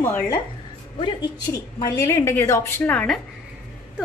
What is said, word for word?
മുകളിൽ ഒരു ഇച്ചിരി മല്ലിയില ഉണ്ടെങ്കിൽ ഇത് ഓപ്ഷണലാണ്.